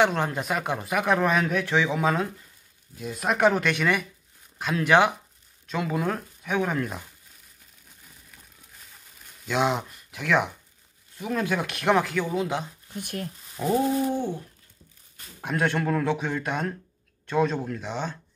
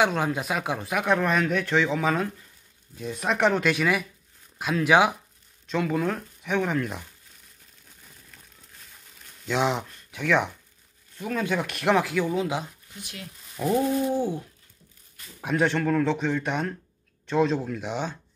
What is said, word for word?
쌀가루로 합니다. 쌀가루. 쌀가루로 하는데 저희 엄마는 이제 쌀가루 대신에 감자 전분을 사용을 합니다. 야, 자기야, 수국 냄새가 기가 막히게 올라온다. 그렇지. 오, 감자 전분을 넣고요. 일단 저어줘 봅니다.